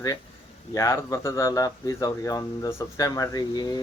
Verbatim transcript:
ಯಾರ್ದು ಬರ್ತದಲ್ಲ ಪ್ಲೀಸ್ ಅವ್ರಿಗೆ ಒಂದು ಸಬ್ಸ್ಕ್ರೈಬ್ ಮಾಡಿರಿ.